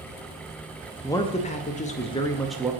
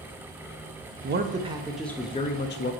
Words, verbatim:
One of the packages was very much welcome.